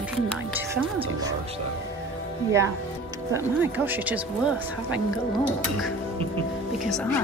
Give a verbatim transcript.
one hundred ninety-five. That's a large though. Yeah, but my gosh, it is worth having a look because I